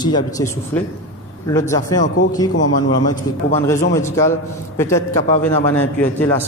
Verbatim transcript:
Si habitué souffler, l'autre a fait encore qui, comme on m'a expliqué, pour une raison médicale, peut-être capable d'avoir une impureté là.